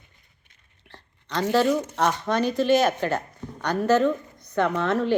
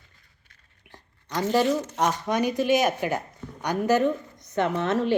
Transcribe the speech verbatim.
అందరూ ఆహ్వానితులే, అక్కడ అందరూ సమానులే.